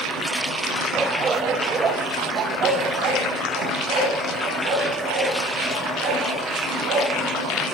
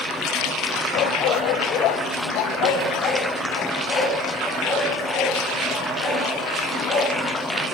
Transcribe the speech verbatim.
(no speech)